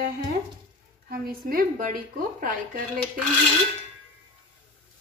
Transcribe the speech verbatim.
है, हम इसमें बड़ी को फ्राई कर लेते हैं।